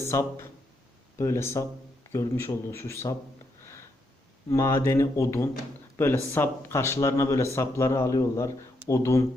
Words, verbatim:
sap, böyle sap, görmüş olduğunuz şu sap, madeni odun, böyle sap, karşılarına böyle sapları alıyorlar, odun,